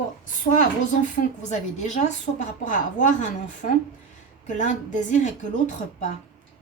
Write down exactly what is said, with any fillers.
soit à vos enfants que vous avez déjà, soit par rapport à avoir un enfant que l'un désire et que l'autre pas.